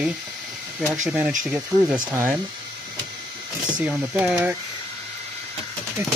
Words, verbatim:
We actually managed to get through this time. You see on the back,